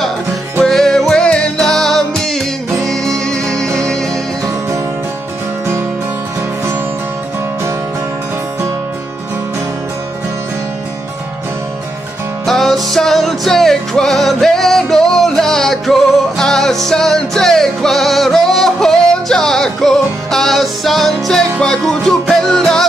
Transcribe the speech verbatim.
wewe na mimi. Asante kwa neno lako, asante kwa roho yako, asante kwa kutupenda.